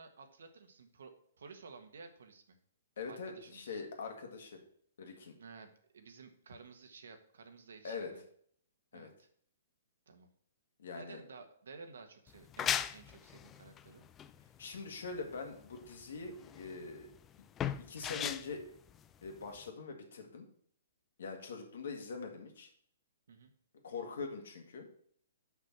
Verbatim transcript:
hatırlatır mısın? Po- polis olan mı? Diğer polis mi? Evet evet Arkadaşımız. şey arkadaşı Rick'in. Ha, e, bizim karımızı şey yap, karımızla ilişki. Evet. Evet. Evet. Tamam. Yani Neden daha, neden daha çok sevdin? En çok sevdiğin karakteri. şimdi şöyle ben bu diziyi e, iki sene önce e, başladım ve bitirdim. Yani çocukluğumda izlemedim hiç. Hı hı. Korkuyordum çünkü.